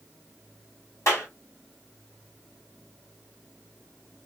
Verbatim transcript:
(no speech)